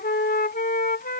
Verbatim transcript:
(no speech)